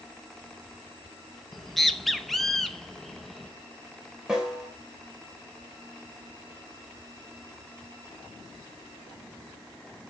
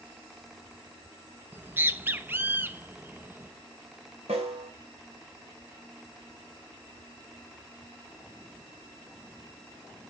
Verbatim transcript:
(no speech)